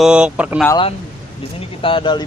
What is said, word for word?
Untuk perkenalan, di sini kita ada